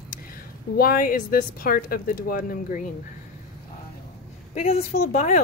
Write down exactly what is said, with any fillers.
Why is this part of the duodenum green? Bile. Because it's full of bile.